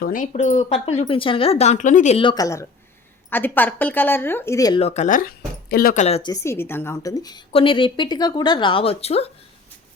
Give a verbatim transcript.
ఇప్పుడు పర్పుల్ చూపించాను కదా, దాంట్లోనే ఇది ఎల్లో కలర్, అది పర్పుల్ కలర్, ఇది ఎల్లో కలర్. ఎల్లో కలర్ వచ్చేసి ఈ విధంగా ఉంటుంది. కొన్ని రిపీట్గా కూడా రావచ్చు.